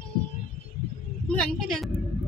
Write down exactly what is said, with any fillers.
เหมือนแค่เดิน